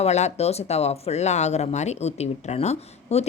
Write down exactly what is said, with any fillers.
வளா தோசை தவா ஃபுல்லாக ஆகிற மாதிரி ஊற்றி விட்டுறணும். ஊற்றி